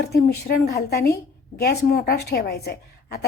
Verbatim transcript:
वरती मिश्रण घालताना गॅस मोठाच ठेवायचा आहे. आता